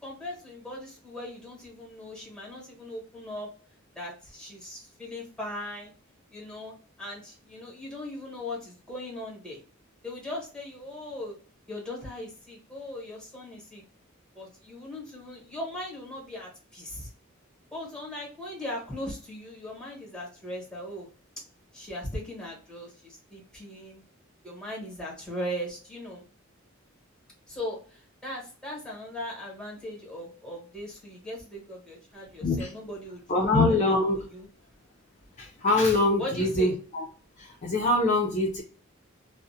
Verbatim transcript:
compared to in boarding school where you don't even know, she might not even open up that she's feeling fine, you know, and you know you don't even know what is going on there. They will just tell you, oh, your daughter is sick, oh, your son is sick, but you wouldn't even, your mind will not be at peace. But unlike when they are close to you, your mind is at rest, that oh, she has taken her drugs, she's sleeping, your mind is at rest, you know. So that's that's another advantage of of day school. You get to take care of your child yourself. Nobody will For how long? you. How long What do do you you say? think? I say, how long do you think?